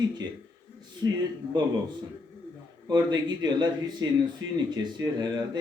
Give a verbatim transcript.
ki suyu bol olsun. Orada gidiyorlar, Hüseyin'in suyunu kesiyor herhalde.